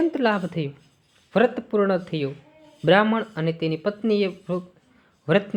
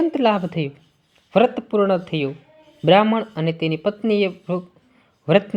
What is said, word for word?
અત્યંત લાભ થયો. વ્રત પૂર્ણ થયો. બ્રાહ્મણ અને તેની પત્નીએ વ્રતની